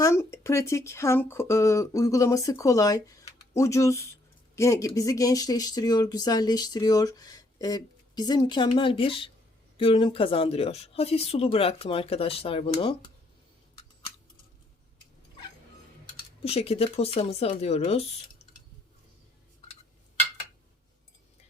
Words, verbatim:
Hem pratik hem e, uygulaması kolay, ucuz, bizi gençleştiriyor, güzelleştiriyor, e, bize mükemmel bir görünüm kazandırıyor. Hafif sulu bıraktım arkadaşlar bunu. Bu şekilde posamızı alıyoruz.